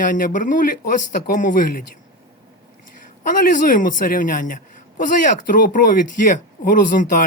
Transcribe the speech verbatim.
Рівняння Бернуллі ось в такому вигляді. Аналізуємо це рівняння. Позаяк трубопровід є горизонтальним.